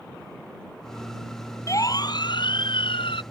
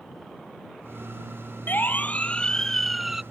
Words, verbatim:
(no speech)